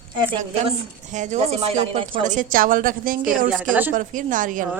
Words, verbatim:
ऐसे है जो उसके ऊपर थोड़े से चावल रख देंगे और उसके ऊपर फिर नारियल